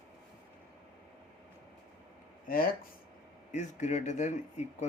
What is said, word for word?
x is greater than equal